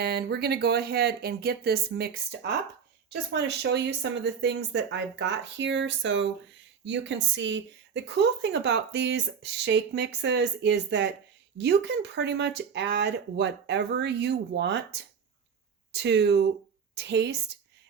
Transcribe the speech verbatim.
And we're going to go ahead and get this mixed up. Just want to show you some of the things that I've got here so you can see. The cool thing about these shake mixes is that you can pretty much add whatever you want to taste